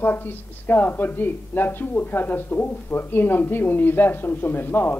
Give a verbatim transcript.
Faktisk skaber de naturkatastrofer inom det universum som er magisk.